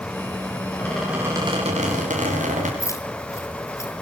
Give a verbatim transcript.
(no speech)